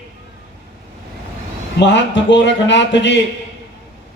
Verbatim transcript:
Mahant Gorakhnath ji